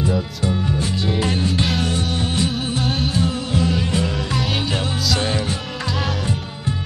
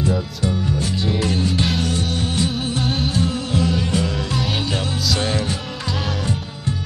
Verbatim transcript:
(no speech)